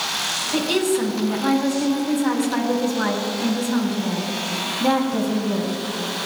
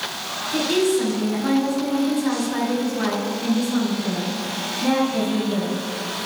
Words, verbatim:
It is something that my husband has been satisfied with his wife and his home today. That doesn't work.